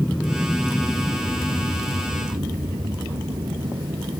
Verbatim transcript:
(no speech)